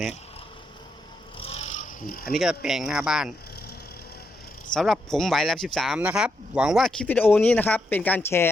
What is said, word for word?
เนี่ยอันนี้ก็แปลงหน้าบ้านสำหรับผมไหวแลบสิบสามนะครับหวังว่าคลิปวิดีโอนี้นะครับเป็นการแชร์